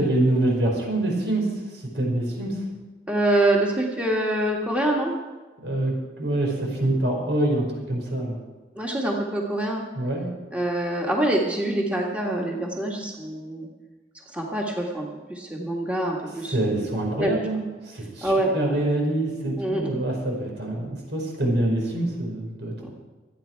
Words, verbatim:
Il y a une nouvelle version des Sims, si tu aimes les Sims. Heu, le truc, heu, coréen, non? Heu, ouais, ça finit par Oi, un truc comme ça, là. Ouais, je crois que c'est un truc, heu, coréen. Ouais. Heu, après les j'ai vu les caractères, heu, les personnages, ils sont ils sont sympas, tu vois? Ils font un peu plus, heu, manga, un peu plus, C'est ils heu, sont réel, incroyables, tu vois? hein. C'est Ah ouais. super réaliste et Mmh tout, mh. heu, ah ça doit être un toi si tu aimes bien les Sims, heu, ça doit être